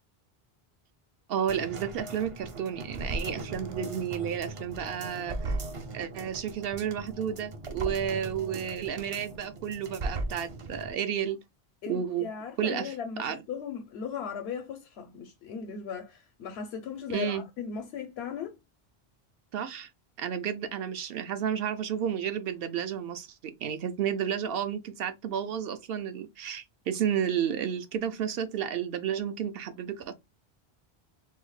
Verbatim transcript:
اه لا، بالذات الافلام الكرتون، يعني انا اي افلام ديزني اللي هي الافلام بقى، آه، شركة العمر المحدودة و- والاميرات بقى، كله بقى بتاعت اريل انت وكل عارفه ان انا الأف... لما ع- شفتهم لغه عربيه فصحى مش انجليش بقى، ما حسيتهمش زي مم. العربي المصري بتاعنا. صح. انا بجد انا مش حاسه، انا مش عارفه اشوفه من غير بالدبلجه المصري، يعني تحس ان الدبلجه اه ممكن ساعات تبوظ اصلا ال... تحس ان ال... ال... كده، وفي نفس الوقت لا، الدبلجه ممكن تحببك